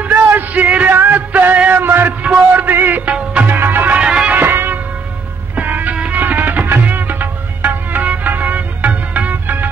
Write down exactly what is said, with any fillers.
شيراتي مرك بوردي